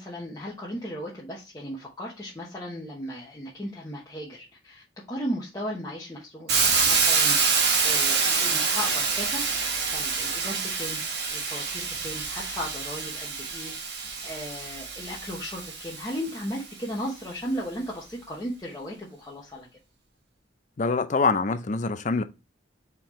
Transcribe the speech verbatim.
مثلًا هل قارنت الرواتب بس؟ يعني ما فكّرتش مثلًا لمّا إنّك أنت أمّا تهاجر تقارن مستوى المعيشة نفسه، يعني مثلًا آآ إنّي هاقبض كذا، طيب الإيجار فيه كام، الفواتير بكام، هادفع ضرايب قد إيه، آآ الأكل والشرب بكام، هل أنت عملت كده نظرة شاملة والّا أنت بصّيت قارنت الرواتب وخلاص على كده؟ لا، لا، لأ طبعًا عملت نظرة شاملة.